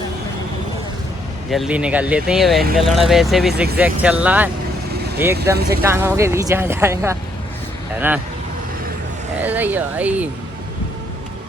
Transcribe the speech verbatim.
जल्दी निकाल लेते हैं। ये वेंगलोना वैसे भी जिगजैग चल रहा है, एकदम से टांगों के बीच आ जाएगा, है ना। ऐसा ही है भाई,